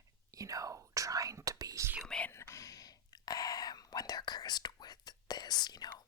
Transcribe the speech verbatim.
you know, trying to be human um, when they're cursed with this, you know,